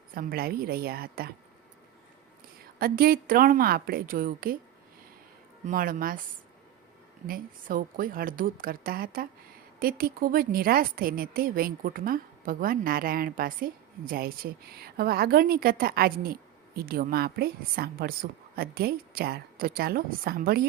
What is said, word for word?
સંભળાવી રહ્યા હતા. અધ્યાય ત્રણમાં આપણે જોયું કે મળમાસને સૌ કોઈ હળદૂત કરતા હતા. તેથી ખૂબ જ નિરાશ થઈને તે વૈકુંઠમાં ભગવાન નારાયણ પાસે જાય છે. હવે આગળની કથા આજની વિડીયોમાં આપણે સાંભળશું, અધ્યાય ચાર. તો ચાલો સાંભળીએ.